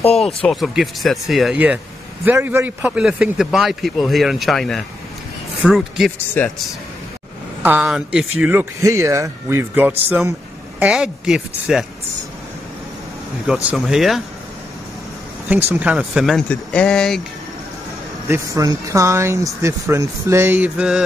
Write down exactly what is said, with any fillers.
all sorts of gift sets here, yeah. Very, very popular thing to buy people here in China. Fruit gift sets. And if you look here, we've got some egg gift sets. We've got some here. I think some kind of fermented egg. Different kinds, different flavors.